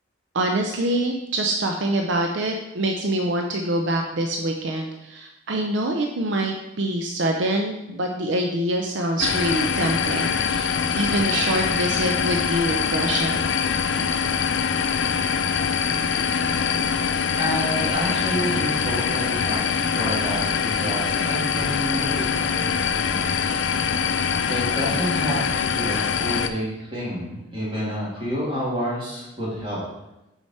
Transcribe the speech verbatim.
Honestly, just talking about it makes me want to go back this weekend. I know it might be sudden, but the idea sounds really tempting. Even a short visit would be refreshing. I actually looking forward for that because I think it doesn't have to be a full day thing. Even a few hours could help.